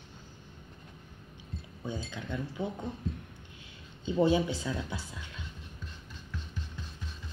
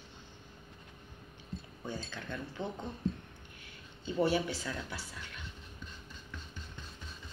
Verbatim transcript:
Voy a descargar un poco y voy a empezar a pasarla.